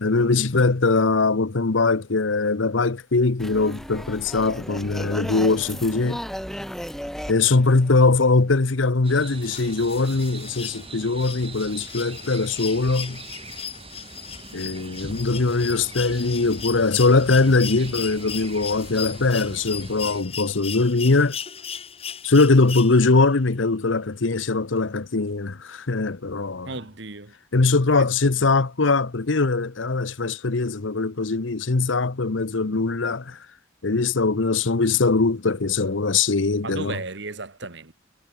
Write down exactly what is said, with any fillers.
La mia bicicletta da mountain bike, eh, da bike picking, l'ho tutto attrezzato con le, le borse così. E sono partito, ho ho pianificato un viaggio di sei giorni, sei, sette giorni con la bicicletta da solo. E dormivo negli ostelli oppure c'avevo la tenda dietro e dormivo anche all'aperto se non trovavo un posto dove dormire. Solo che dopo due giorni mi è caduta la catena, si è rotta la catena, eh, però... Oddio. E mi sono trovato senza acqua, perché io, eh, vabbè, si fa esperienza per quelle cose lì, senza acqua in mezzo a nulla, e lì stavo con una sonvista brutta che c'avevo una Ma sete, dove no? eri esattamente?